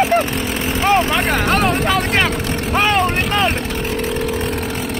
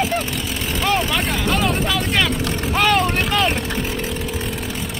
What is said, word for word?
Oh my God, hold on, let's hold the camera. Holy moly.